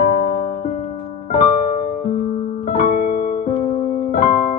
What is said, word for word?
(no speech)